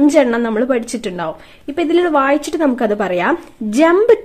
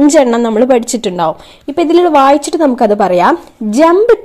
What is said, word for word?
അഞ്ചെണ്ണം നമ്മൾ പഠിച്ചിട്ടുണ്ടാവും. ഇപ്പൊ ഇതിൽ വായിച്ചിട്ട് നമുക്കത് പറയാം. ജമ്പ്